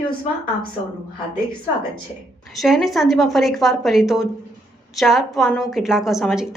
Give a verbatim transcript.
ન્યૂઝમાં આપ સૌનું હાર્દિક સ્વાગત છે। શહેરની શાંતિમાં ફરી એકવાર પલિતો ચાર વાનો કેટલાક અસામાજિક